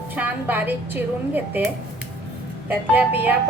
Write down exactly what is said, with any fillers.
छान बारीक चिरून घेते. त्यातल्या बिया